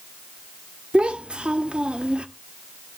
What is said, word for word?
Mutter'n.